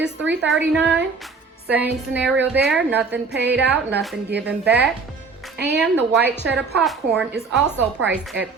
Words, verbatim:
It's three thirty-nine. Same scenario there. Nothing paid out, nothing given back. And the white cheddar popcorn is also priced at